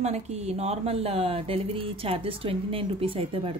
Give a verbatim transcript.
మనకి normal delivery charges twenty nine rupees అయితే పడుతుంది.